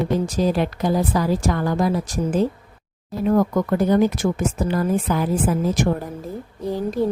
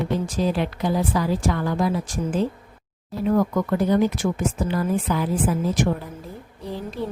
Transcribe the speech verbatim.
కనిపించే red colour sari చాలా బాగా నచ్చింది. నేను ఒక్కొక్కటిగా మీకు చూపిస్తున్నాను ఈ శారీస్ అన్నీ చూడండి. ఏంటి